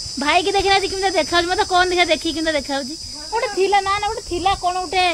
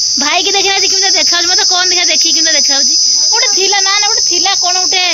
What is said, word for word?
भाई की देखिना केमता देखा मत कौन देखा देखी केमता देखा गोटे थिला ना ना गोटे थिला कौन गोटे